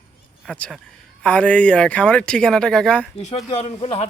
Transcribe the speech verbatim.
আচ্ছা, আর এই খামারের ঠিকানাটা কাকা? ঈশ্বরদী অরণকুলা হাট